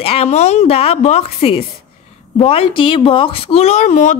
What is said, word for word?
among the boxes. বলটি বক্সগুলোর মধ্যে